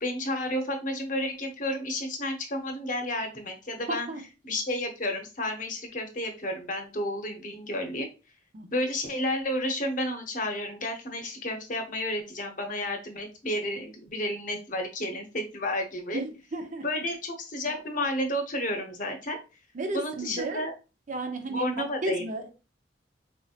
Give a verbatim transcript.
beni çağırıyor, "Fatmacığım, börek yapıyorum, işin içinden çıkamadım, gel yardım et." Ya da ben bir şey yapıyorum, sarma içli köfte yapıyorum. Ben doğuluyum, Bingöllüyüm. Hı hı. Böyle şeylerle uğraşıyorum, ben onu çağırıyorum. "Gel, sana içli köfte yapmayı öğreteceğim, bana yardım et." Bir eli bir elin nesi var, iki elin sesi var gibi. Böyle çok sıcak bir mahallede oturuyorum zaten. Bunun Neresinde? dışında Yani, hani, merkez Bornova'dayım. mi?